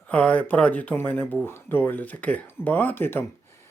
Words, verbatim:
А прадід у мене був доволі таки багатий, там